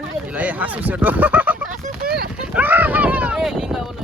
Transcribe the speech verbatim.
એટલે એ હાસુ છે તો